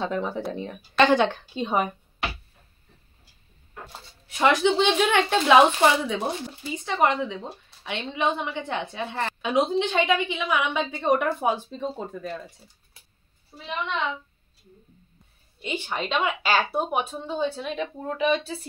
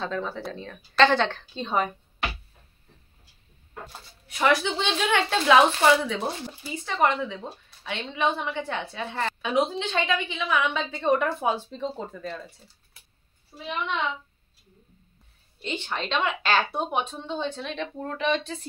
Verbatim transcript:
সাদার মাথায় জানি না, দেখা যাক কি হয়। সরস্বতী পুজোর জন্য একটা ব্লাউজ করাতে দেবো, পিসটা করাতে দেবো, আর এমনি ব্লাউজ আমার কাছে আছে। আর হ্যাঁ, নতুন যে শাড়িটা আমি কিনলাম আরামবাগ থেকে, ওটার ফলস পিকও করতে দেওয়ার আছে। তুমি জানো না, এই শাড়িটা আমার এত পছন্দ হয়েছে না, এটা পুরোটা হচ্ছে